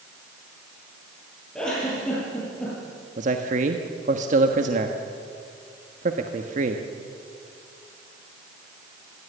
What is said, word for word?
Was I free, or still a prisoner? Perfectly free.